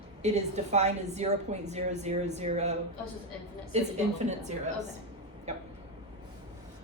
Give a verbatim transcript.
it is defined as zero point zero zero zero. Oh, so it's infinite. So it's infinite zeros. Okay.